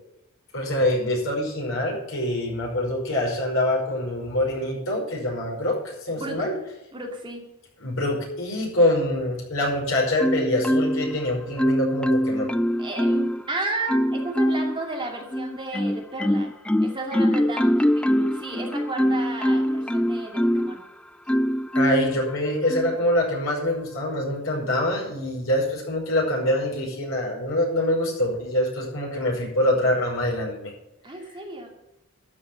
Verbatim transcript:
O sea, de, de esta original, que me acuerdo que Ash andaba con un morenito que se llama Brock, si no estoy Brook, mal. Brook, sí. Brook, y con la muchacha del peli azul que tenía un pingüino como Pokémon. Eh, ah, estás hablando de la versión de, de Perla. Estás hablando de Diamond. Sí, es la cuarta versión de, de Pokémon. Ay, yo me, esa era como la que más me gustaba, más me encantaba, y ya después como que lo cambiaron y yo dije, nada, no, no me gustó, y ya después como que me fui por otra rama del anime. Ah, ¿en serio?